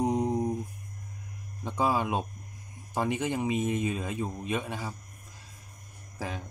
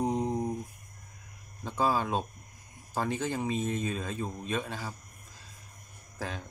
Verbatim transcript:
แล้วก็หลบตอนนี้ก็ยังมีอยู่เหลืออยู่เยอะนะครับแต่